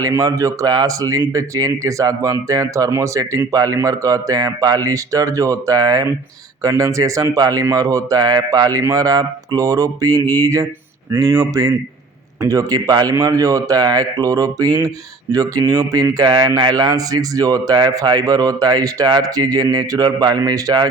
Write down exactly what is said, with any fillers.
Polymer जो cross linked chain के साथ बनते हैं थर्मोसेटिंग पॉलीमर कहते हैं। पॉलिएस्टर जो होता है कंडेंसेशन पॉलीमर होता है। Polymer of chloroprene is neoprene जो कि पॉलीमर जो होता है क्लोरोप्रीन जो कि नियोप्रीन का है। नायलॉन सिक्स जो होता है फाइबर होता है। Starch is a natural polymer. Starch